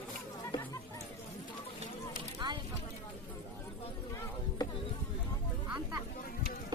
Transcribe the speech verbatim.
అంత